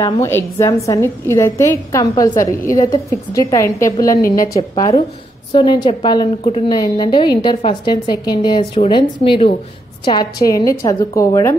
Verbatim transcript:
Exams అని ఇదైతే compulsory, ఇదైతే ఫిక్స్డ్ టైం టేబుల్ అని నిన్న చెప్పారు. సో నేను చెప్పాలనుకుంటున్నా ఏంటంటే inter first and second year students మీరు స్టార్ట్ చేయండి చదువుకోవడం.